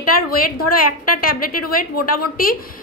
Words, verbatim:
এটার ওয়েট ধরো একটা ট্যাবলেটের ওয়েট মোটামুটি